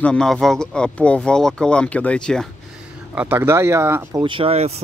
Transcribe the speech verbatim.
на, по волоколамке дойти. А тогда я, получается,